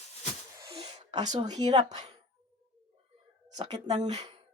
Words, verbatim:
Kaso hirap. Sakit ng